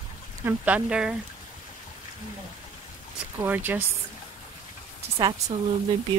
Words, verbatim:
and thunder. It's gorgeous. Just absolutely beautiful.